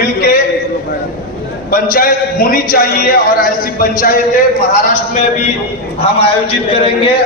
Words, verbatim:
मिलके पंचायत होनी चाहिए और ऐसी पंचायतें महाराष्ट्र में भी हम आयोजित करेंगे।